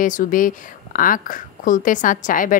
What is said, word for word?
सुबह आँख खुलते साथ चाय